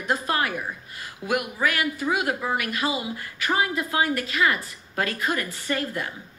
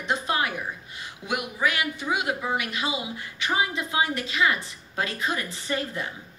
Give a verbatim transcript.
The fire. Will ran through the burning home trying to find the cats, but he couldn't save them.